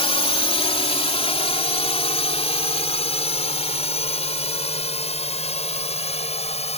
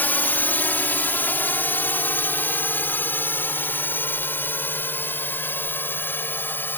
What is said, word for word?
(no speech)